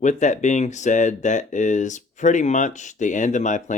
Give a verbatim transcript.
with that being said, that is pretty much the end of my plan.